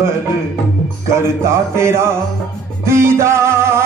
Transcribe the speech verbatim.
करता तेरा दीदार।